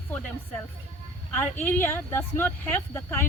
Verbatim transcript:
for themselves. Our area does not have the kind